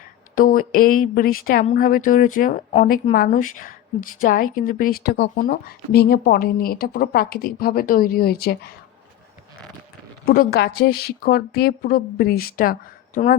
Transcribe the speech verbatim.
তো এই ব্রিজটা এমনভাবে তৈরি হয়েছে অনেক মানুষ যায় কিন্তু ব্রিজটা কখনো ভেঙে পড়েনি, এটা পুরো প্রাকৃতিকভাবে তৈরি হয়েছে, পুরো গাছের শিকড় দিয়ে পুরো ব্রিজটা। তোমরা